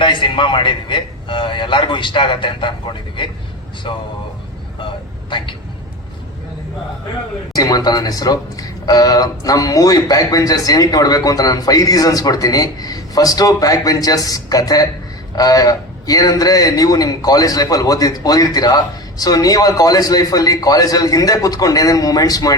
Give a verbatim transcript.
ಈ ಸಿನಿಮಾ ಮಾಡಿದೀವಿ, ಎಲ್ಲರಿಗೂ ಇಷ್ಟ ಆಗತ್ತೆ ಅಂತ ಅನ್ಕೊಂಡಿದೀವಿ. So thank you. ಸಿನಿಮಾ ಅಂತ ನನ್ನ ಹೆಸರು. ನಮ್ಮ ಮೂವಿ ಬ್ಯಾಕ್ ಬೆಂಚರ್ಸ್ ಏನಕ್ಕೆ ನೋಡ್ಬೇಕು ಅಂತ ನಾನು ಫೈವ್ ರೀಸನ್ಸ್ ಕೊಡ್ತೀನಿ. ಫಸ್ಟು, ಬ್ಯಾಕ್ ಬೆಂಚರ್ಸ್ ಕಥೆ ಏನಂದ್ರೆ, ನೀವು ನಿಮ್ ಕಾಲೇಜ್ ಲೈಫಲ್ಲಿ ಓದಿ ಓದಿರ್ತೀರಾ. ಸೊ ನೀವು ಆ ಕಾಲೇಜ್ ಲೈಫಲ್ಲಿ ಕಾಲೇಜಲ್ಲಿ ಹಿಂದೆ ಕುತ್ಕೊಂಡು ಏನೇನು ಮೂಮೆಂಟ್ಸ್ ಮಾಡಿ